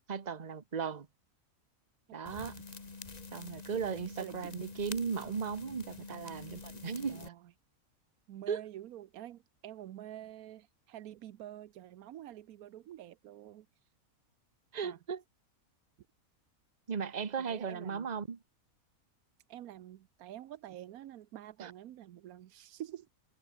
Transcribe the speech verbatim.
hai tuần là một lần đó, xong rồi cứ lên Vậy là Instagram đi kiếm mẫu móng cho người ta làm cho mình. rồi mê dữ luôn. Ê, em còn mê Hailey Bieber, trời móng Hailey Bieber đúng đẹp luôn. À, Nhưng mà em có hồi hay trước thường em làm móng làm không? em làm tại em không có tiền á nên ba tuần em làm một lần.